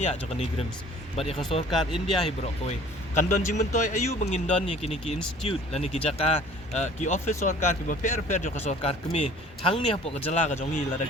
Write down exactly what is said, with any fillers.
ya jo kanigrems but ikastorkat India hibrokoi kandon jing mentoy ayu bangindon ni kini ki institute lani ki jaka ki office sorkar ki ba per per jo ka sorkar kemi hangni hapo ka jala ka jongi la